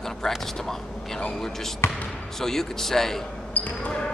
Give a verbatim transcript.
Going to practice tomorrow. You know, we're just, so you could say,